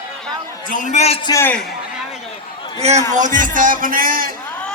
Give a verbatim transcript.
ઝુંબેશ છે એ મોદી સાહેબને